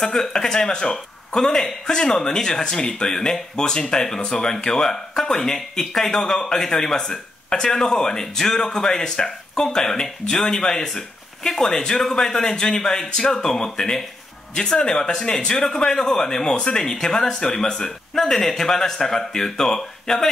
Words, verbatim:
速開けちゃいましょう。このね、フジノンの にじゅうはちミリ というね、防振タイプの双眼鏡は、過去にね、いっかい動画を上げております。あちらの方はね、じゅうろくばいでした。今回はね、じゅうにばいです。結構ね、じゅうろくばいとね、じゅうにばい違うと思ってね、実はね、私ね、じゅうろくばいの方はね、もうすでに手放しております。なんでね、手放したかっていうと、やっぱり